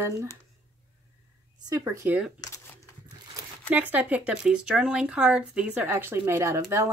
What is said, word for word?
And super cute. Next, I picked up these journaling cards. These are actually made out of vellum.